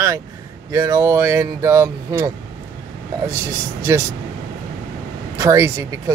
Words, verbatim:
time, you know, and um, it's just, just crazy because